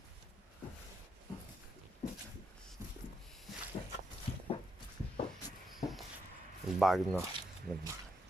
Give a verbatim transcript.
Bagno.